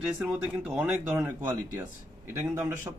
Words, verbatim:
ড্রেসের মধ্যে কিন্তু অনেক ধরনের কোয়ালিটি আছে, এটা কিন্তু আমরা সব